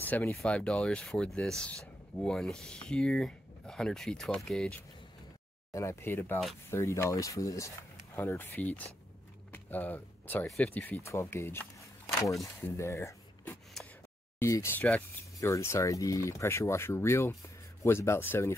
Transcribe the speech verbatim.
seventy-five dollars for this one here, one hundred feet twelve gauge, and I paid about thirty dollars for this one hundred feet, uh, sorry, fifty feet twelve gauge cord there. The extract, or sorry, the pressure washer reel was about seventy-five